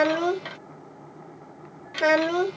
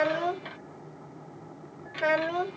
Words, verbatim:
Mommy. Mommy.